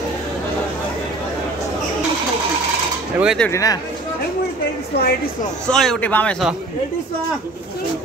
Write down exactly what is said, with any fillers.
Em cái tiêu gì nè? Em cái số, số, số, số, số, số, số, số, số, số, số,